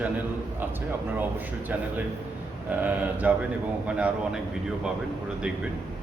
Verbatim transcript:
Channel আছে, আপনারা অবশ্যই চ্যানেলে যাবেন এবং ওখানে আরও অনেক ভিডিও পাবেন, ওরা দেখবেন।